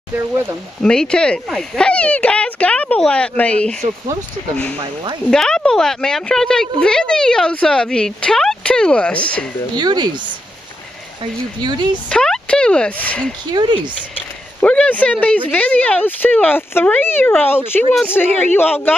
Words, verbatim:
There with them. Me too. Oh hey, you guys, gobble at me. So close to them in my life. Gobble at me. I'm trying to take videos of you. Talk to us. Beauties. Are you beauties? Talk to us. And cuties. We're going to send these videos to a three-year-old. She wants to hear you all gobble.